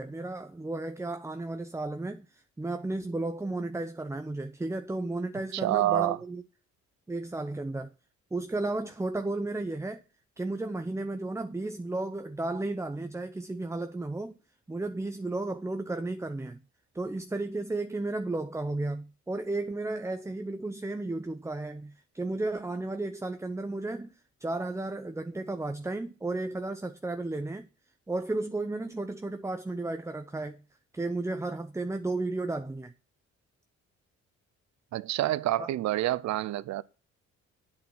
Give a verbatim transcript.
मेरा वो है कि आ- आने वाले साल में मैं अपने इस ब्लॉग को मोनेटाइज करना है मुझे, ठीक है। तो मोनेटाइज अच्छा। करना बड़ा गोल एक साल के अंदर। उसके अलावा छोटा गोल मेरा ये है कि मुझे महीने में जो है ना बीस ब्लॉग डालने ही डालने हैं, चाहे किसी भी हालत में हो, मुझे बीस ब्लॉग अपलोड करने ही करने हैं। तो इस तरीके से एक ही मेरा ब्लॉग का हो गया। और एक मेरा ऐसे ही बिल्कुल सेम यूट्यूब का है कि मुझे आने वाले एक साल के अंदर मुझे चार हजार घंटे का वॉच टाइम और एक हजार सब्सक्राइबर लेने हैं। और फिर उसको भी मैंने छोटे छोटे पार्ट्स में डिवाइड कर रखा है कि मुझे हर हफ्ते में दो वीडियो डालनी है। अच्छा है, काफी बढ़िया प्लान लग रहा था।